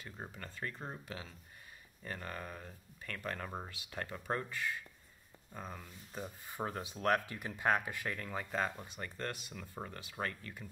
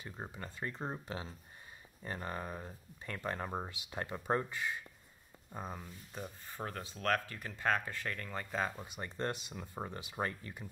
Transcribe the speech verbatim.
two group and a three group, and in a paint by numbers type approach. Um, the furthest left you can pack a shading like that looks like this, and the furthest right you can